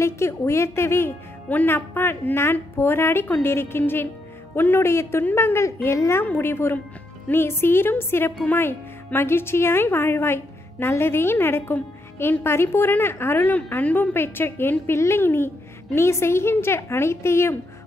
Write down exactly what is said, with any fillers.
நிலைக்கு உயர்த்தவே உன் அப்பா நான் போராடி கொண்டிருக்கின்றேன். உன்னுடைய துன்பங்கள் எல்லாம் முடிவுறும். நீ சீரும் சிறப்புமாய் மகிழ்ச்சியாய் வாழ்வாய். நல்லதே நடக்கும். என் பரிபூரண அருளும் அன்பும் பெற்ற என் பிள்ளை நீ. நீ செய்கின்ற அனைத்தையும்